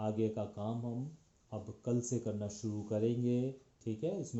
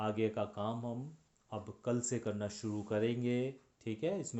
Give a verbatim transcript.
आगे का काम हम अब कल से करना शुरू करेंगे, ठीक है। इसमें